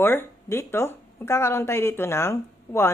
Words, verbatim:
Or dito, magkakaroon tayo dito ng one